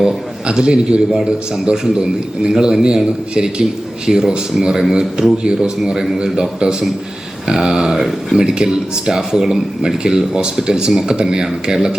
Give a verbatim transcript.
അപ്പോൾ അതിലെനിക്ക് ഒരുപാട് സന്തോഷം തോന്നി. നിങ്ങൾ തന്നെയാണ് ശരിക്കും ഹീറോസ് എന്ന് പറയുന്നത്, ട്രൂ ഹീറോസ് എന്ന് പറയുന്നത്. ഡോക്ടേഴ്സും മെഡിക്കൽ സ്റ്റാഫുകളും മെഡിക്കൽ ഹോസ്പിറ്റൽസും ഒക്കെ തന്നെയാണ് കേരളത്തിൽ.